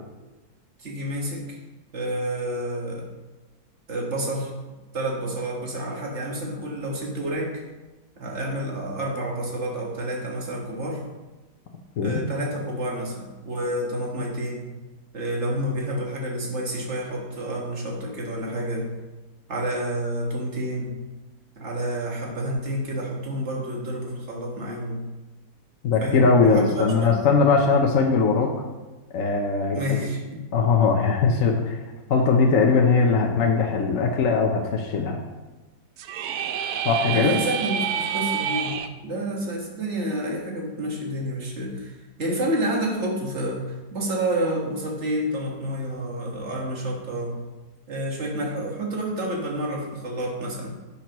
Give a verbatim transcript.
تيجي ماسك آه، آه، بصل، ثلاث بصلات مثلا على حد، يعني مثلا نقول لو ست وراك اعمل أربع بصلات أو ثلاثة مثلا كبار، اوكي. ثلاثة كبار مثلا، وطماطميتين. آه، لو هما بيحبوا الحاجة السبايسي شوية حط قرن شطة كده ولا حاجة، على تومتين، على حبهانتين كده حطهم برضو يتضربوا في الخلاط معاهم. ده كتير فاهم؟ قوي يا اسطى، وحبهان انا شطة. استنى بقى عشان انا بسجل وراك. اه. ماشي. آه، عشان الخلطة دي تقريبا هي اللي هتنجح الأكلة أو هتفشلها، صح لا كده؟ سهلة، مش مش قصة كبيرة. لا لا س- الدنيا أي حاجة بتمشي الدنيا، مش يعني فاهم اللي عندك حطه في بصلة، بصلتين، طماطماية، قرن شطة، آه، شوية ملح، حط بقى الدبل بالمرة في الخلاط مثلا.